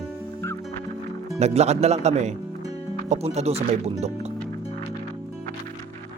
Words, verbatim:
Naglakad na lang kami papunta doon sa may bundok.